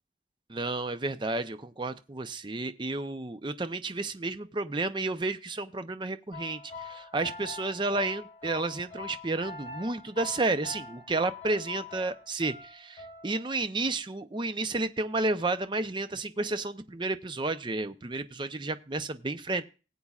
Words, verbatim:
Não, é verdade, eu concordo com você. Eu, eu também tive esse mesmo problema e eu vejo que isso é um problema recorrente. As pessoas ela en- elas entram esperando muito da série, assim, o que ela apresenta ser. E no início, o o início ele tem uma levada mais lenta, assim, com exceção do primeiro episódio. É, o primeiro episódio ele já começa bem frenético.